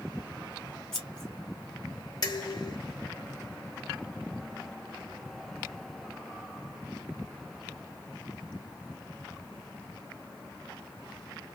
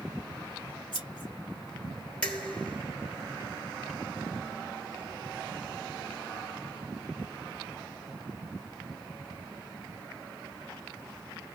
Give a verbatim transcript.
(no speech)